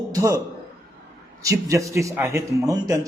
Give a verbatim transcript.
chief justice आहेत म्हणून त्यांचं